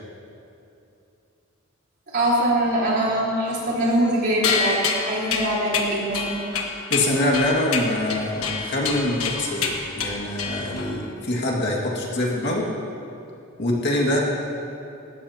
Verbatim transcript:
اه فعلا انا حاسه ان انا مودي جاي دلوقتي، عايزه نلعب لعبه ايه مثلا؟ بص هنلعب لعبة ن- نخمن شخصية. يعني ال- في حد هيحط شخصية في دماغه، والتاني ده